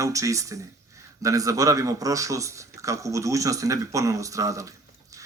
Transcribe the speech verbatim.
nauče istini, da ne zaboravimo prošlost kako u budućnosti ne bi ponovno stradali.